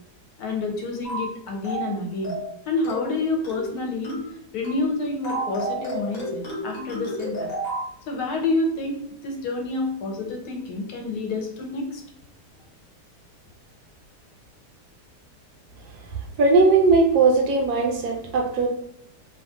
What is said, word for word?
and uh, choosing it again and again. And how do you personally renew the, your positive mindset after the setback? So, where do you think this journey of positive thinking can lead us to next? Renewing my positive mindset after